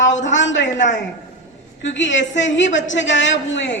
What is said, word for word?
सावधान रहना है, क्योंकि ऐसे ही बच्चे गायब हुए।